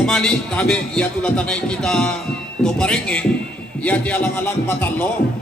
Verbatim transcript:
Mali, tabi, iya tulatan ay kita tuparing eh. Iya ti alang-alang matalo.